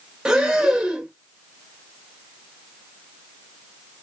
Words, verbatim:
(no speech)